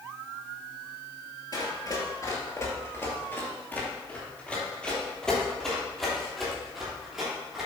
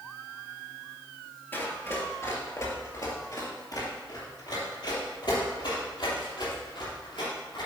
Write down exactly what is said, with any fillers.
(no speech)